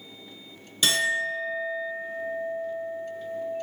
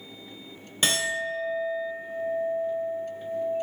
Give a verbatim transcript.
(no speech)